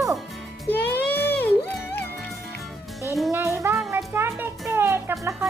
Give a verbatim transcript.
เย้เป็นไงบ้างล่ะจ๊ะเด็กๆกับละคร